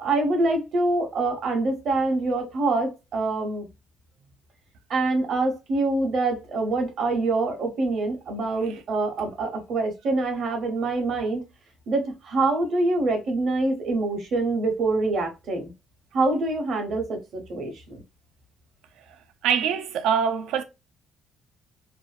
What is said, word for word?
I would like to uh, understand your thoughts um, and ask you that uh, what are your opinion about uh, a, a a question I have in my mind, that how do you recognize emotion before reacting? How do you handle such situation? I guess um, first